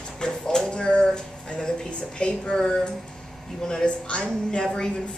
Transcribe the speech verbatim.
your folder, another piece of paper. You will notice I never even